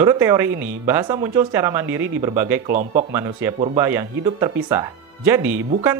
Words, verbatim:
Menurut teori ini, bahasa muncul secara mandiri di berbagai kelompok manusia purba yang hidup terpisah. Jadi, bukan